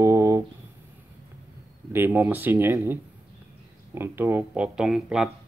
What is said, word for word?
demo mesinnya ini untuk potong plat